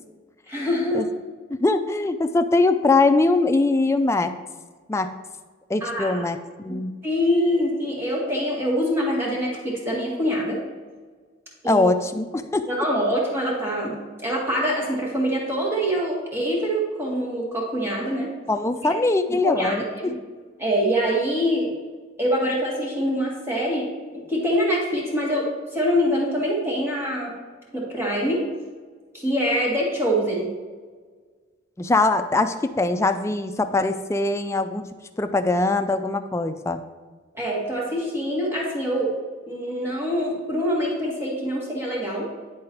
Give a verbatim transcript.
Eu, eu só tenho o Prime e o Max. Max. H B O Ah, Max. sim, sim, eu tenho, eu uso, na verdade, a Netflix da minha cunhada. É E, ótimo. não, ótimo, ela tá, ela paga, assim, pra família toda e eu entro como co-cunhado, né? Como família, Cunhado. ué. É, e aí, eu agora tô assistindo uma série que tem na Netflix, mas eu, se eu não me engano, também tem na, no Prime, que é The Chosen. Já, acho que tem, já vi isso aparecer em algum tipo de propaganda, alguma coisa. É, tô assistindo, assim, eu não, por um momento pensei que não seria legal,